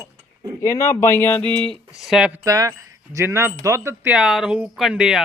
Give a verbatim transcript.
ਇਹਨਾਂ ਬਾਈਆਂ ਦੀ ਸਿਫਤ ਹੈ, ਜਿੰਨਾ ਦੁੱਧ ਤਿਆਰ ਹੋਊ ਕੰਡੇ